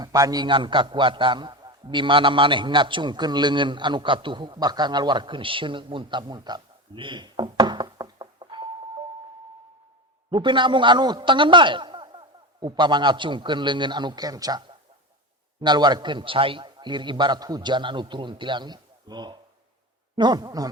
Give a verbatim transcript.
panjingan kekuatan di mana maneh ngacungkeun leungeun anu katuhuk bakal ngaluarkeun seuneuk muntab-muntab. Rupina mung anu tangan bae upama ngacungkeun leungeun anu kenca ngaluarkeun cai lir ibarat hujan anu turun ti langit. Non non